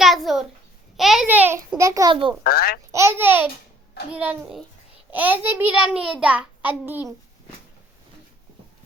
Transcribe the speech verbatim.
গাজর, এই যে দেখাবো, এই যে বিরিয়ানি, এই যে বিরিয়ানি এটা আর ডিম।